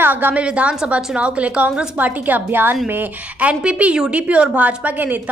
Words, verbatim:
आगामी विधानसभा चुनाव के लिए कांग्रेस पार्टी के अभियान में एनपीपी, यूडीपी और भाजपा के नेता